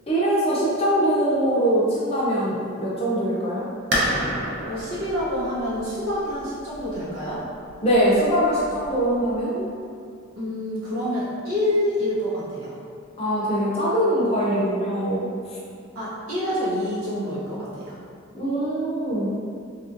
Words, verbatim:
일에서 십 정도로 친다면 몇 정도일까요? 십이라고 하면 수박이 한 십 정도 될까요? 네, 수박이 십 정도로 한다면? 음, 그러면 일일 것 같아요. 아, 되게 작은 과일이군요. 아, 일에서 이 정도일 것 같아요. 음.